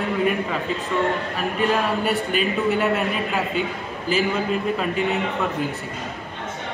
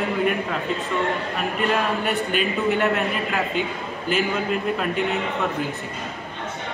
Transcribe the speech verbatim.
will be in traffic. So until and unless lane two will have any traffic, lane one will be continuing for green signal.